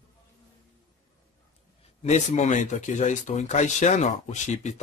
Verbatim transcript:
Nesse momento aqui eu já estou encaixando, ó, o chip